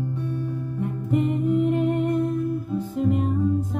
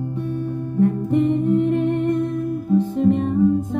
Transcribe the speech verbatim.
난 그를 웃으면서